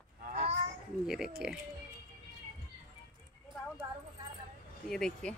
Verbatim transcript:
ये देखिए, ये देखिए